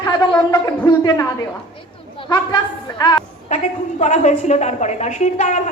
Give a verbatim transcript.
এবং অন্যকে ভুলতে না দেওয়া। হাতরাস তাকে খুন করা হয়েছিল, তারপরে তার শির দ্বারা